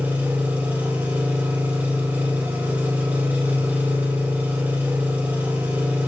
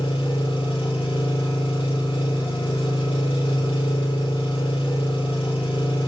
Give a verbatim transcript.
(no speech)